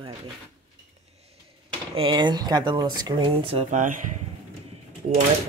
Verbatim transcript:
heavy. And got the little screen, so if I want